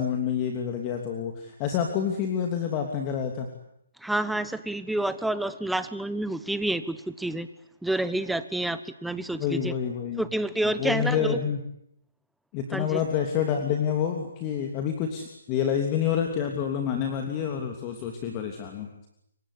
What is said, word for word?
मन में ये बिगड़ गया तो वो, ऐसा आपको भी फील हुआ था जब आपने कराया था? हाँ हाँ ऐसा फील भी हुआ था, और लास्ट मोमेंट में होती भी है कुछ कुछ चीजें जो रह ही जाती हैं, आप कितना भी सोच लीजिए छोटी मोटी। और क्या है ना, लोग इतना बड़ा प्रेशर डाल देंगे वो कि अभी कुछ रियलाइज भी नहीं हो रहा क्या प्रॉब्लम आने वाली है, और सोच सोच के ही परेशान हूँ।